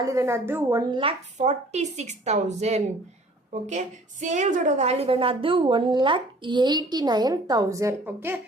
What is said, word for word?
Value என்னது one lakh forty six thousand. Okay, சேல்ஸோட value என்னது one lakh eighty nine thousand. Okay,